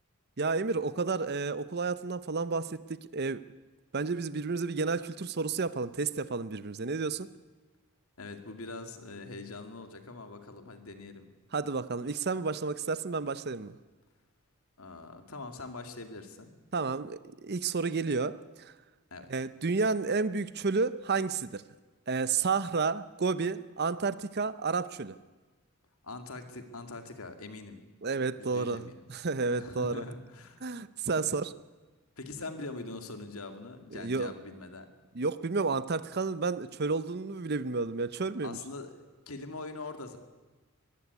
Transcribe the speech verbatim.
Ya Emir, o kadar e, okul hayatından falan bahsettik. E, bence biz birbirimize bir genel kültür sorusu yapalım, test yapalım birbirimize. Ne diyorsun? Evet bu biraz e, heyecanlı olacak ama bakalım hadi deneyelim. Hadi bakalım. İlk sen mi başlamak istersin, ben başlayayım mı? Aa, tamam sen başlayabilirsin. Tamam. İlk soru geliyor. Evet. E, dünyanın en büyük çölü hangisidir? E, Sahra, Gobi, Antarktika, Arap Çölü. Antarktik, Antarktika eminim. Evet, Yüzde yüz doğru. eminim. Evet, doğru. Sen sor. Peki sen biliyor muydun o sorunun cevabını? Ce- Yok, cevap bilmeden. yok bilmiyorum. Antarktika'nın ben çöl olduğunu bile bilmiyordum ya. Çöl müymüş? Aslında kelime oyunu orada.